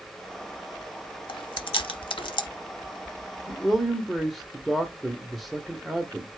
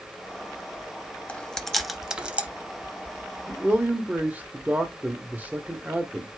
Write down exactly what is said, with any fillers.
William brings the doctrine of the Second Advent